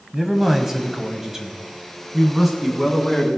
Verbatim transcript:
Never mind, said the Golden Gentleman. You must be well aware